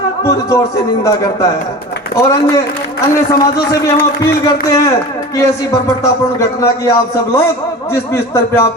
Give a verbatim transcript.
पूरी तौर से निंदा करता है। और अन्य अन्य समाजों से भी हम अपील करते हैं कि ऐसी बर्बरतापूर्ण घटना की आप सब लोग जिस भी स्तर पे आप